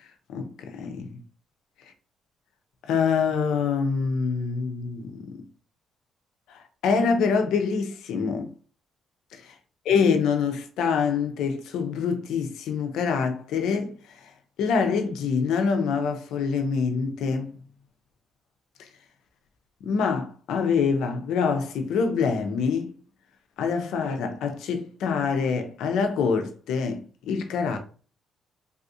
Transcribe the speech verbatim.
Ok. Uhm, era però bellissimo. E nonostante il suo bruttissimo carattere, la regina lo amava follemente. Ma aveva grossi problemi ad a far accettare alla corte il cara